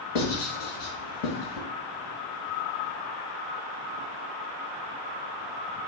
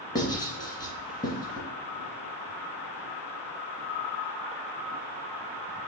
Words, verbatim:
(no speech)